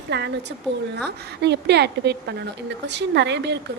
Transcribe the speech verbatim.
Plan வச்சு போடலாம். அதை எப்படி ஆக்டிவேட் பண்ணணும், இந்த கொஸ்டின் நிறைய பேருக்கு